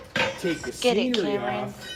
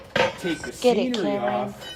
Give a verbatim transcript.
take the Get scenery it, off.